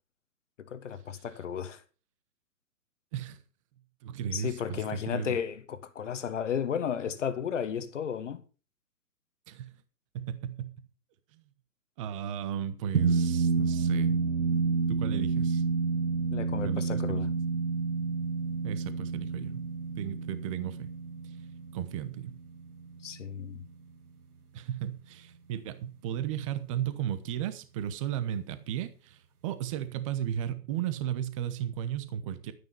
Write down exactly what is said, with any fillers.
Yo creo que la pasta cruda. ¿Tú Sí, crees? porque Pasta cruda. imagínate, Coca-Cola salada, es bueno, está dura y es todo, ¿no? Ah, pues no sé. ¿Tú cuál eliges? Le comer ¿Cuál pasta cruda. escoges? Esa pues elijo yo. Te, te- te tengo fe. Confío en ti. Sí. Mira, poder viajar tanto como quieras, pero solamente a pie, o ser capaz de viajar una sola vez cada cinco años con cualquier